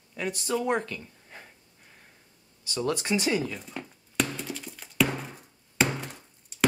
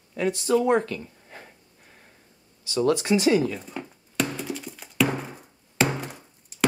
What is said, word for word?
and it's still working. So let's continue.